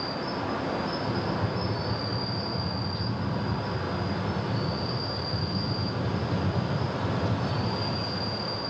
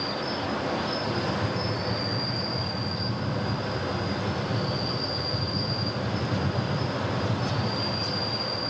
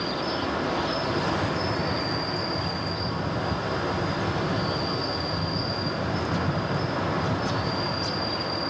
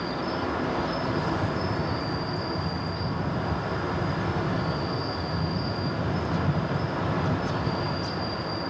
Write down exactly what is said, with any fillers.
(no speech)